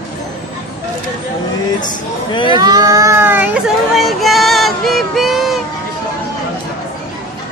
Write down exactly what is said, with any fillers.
It's guys, oh my God, baby!